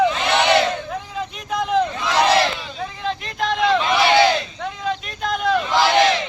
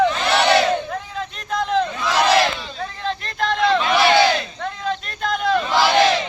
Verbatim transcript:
పెరిగిన జీతాలు పెరిగిన జీతాలు పెరిగిన జీతాలు